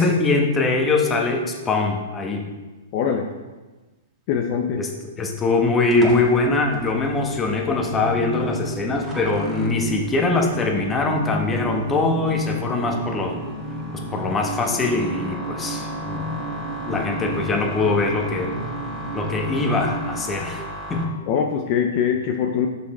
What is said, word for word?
Y entre ellos sale Spawn ahí. Órale, interesante. Est- estuvo muy, muy buena. Yo me emocioné cuando estaba viendo las escenas, pero ni siquiera las terminaron, cambiaron todo y se fueron más por lo, pues, por lo más fácil y pues la gente pues ya no pudo ver lo que, lo que iba a hacer. Oh, pues qué, qué, qué fortuna.